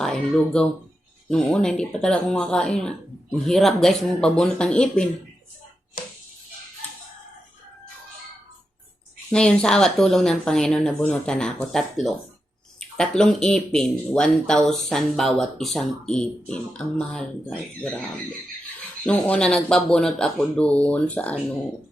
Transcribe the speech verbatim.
Kain lugaw. Nung una, hindi pa talaga kumakain. Ang hirap guys, mong pabunot ng ipin. Ngayon, sa awa tulong ng Panginoon, nabunutan na ako. Tatlo. Tatlong ipin. one thousand bawat isang ipin. Ang mahal guys, grabe. Nung una, nagpabunot ako doon sa ano,